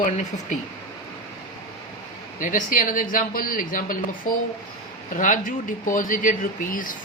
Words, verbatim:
one hundred fifty. Let us see another example. Example number four. Raju deposited rupees